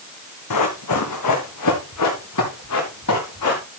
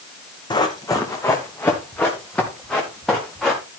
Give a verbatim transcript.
(no speech)